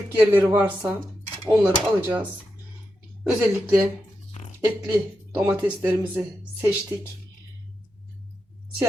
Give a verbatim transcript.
yerleri varsa onları alacağız. Özellikle etli domateslerimizi seçtik.